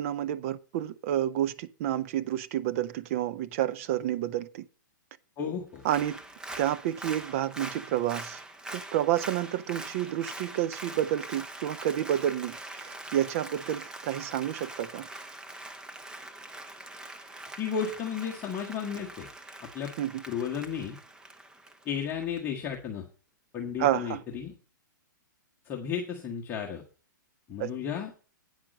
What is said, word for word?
जीवनामध्ये भरपूर अ, गोष्टीतनं आमची दृष्टी बदलते किंवा विचारसरणी बदलते हो, हो. आणि त्यापैकी एक भाग म्हणजे प्रवास. तर प्रवासानंतर तुमची दृष्टी कशी बदलते किंवा कधी बदलली याच्याबद्दल काही सांगू शकता का? ही गोष्ट म्हणजे समाज मान्यच आहे. आपल्या हं, हं. पूर्वजांनी "केल्याने देशाटन, पंडित हां, हां. नेत्री सभेत संचार, अच्छा. मनुजा